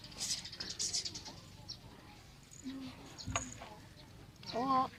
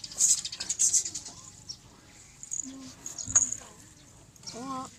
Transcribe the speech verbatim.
Oh.